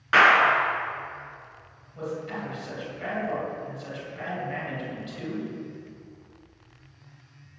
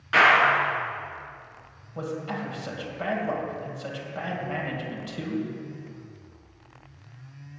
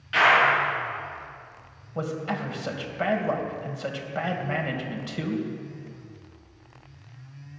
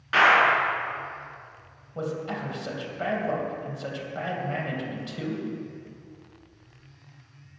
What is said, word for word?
Was ever such bad luck and such bad management too?